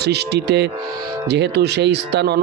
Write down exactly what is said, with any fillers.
সৃষ্টিতে যেহেতু সেই স্থান